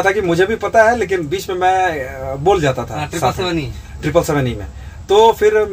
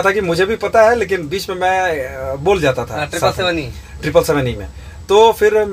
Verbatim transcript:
था कि मुझे भी पता है, लेकिन बीच में मैं बोल जाता था ट्रिपल सेवन ही ट्रिपल सेवन ही में। तो फिर